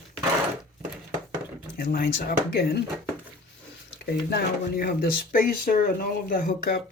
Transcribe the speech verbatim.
It lines up again. Okay, now when you have the spacer and all of the hookup,